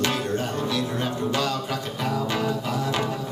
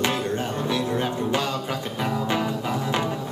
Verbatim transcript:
Later, alligator, after a while, crocodile.